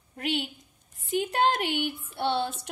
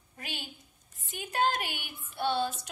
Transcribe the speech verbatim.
Read. Sita reads a story.